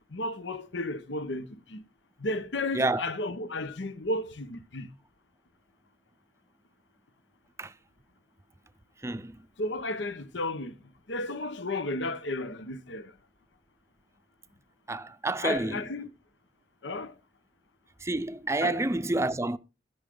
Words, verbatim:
not what parents want them to be. Then parents Yeah. are the one who assume what you will be. Hmm. So what are you trying to tell me? There's so much wrong in that era than this era. A- I, I Actually, think, huh? see, I agree with you at some.